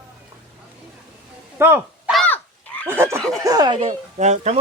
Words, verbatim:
To! To! Kamu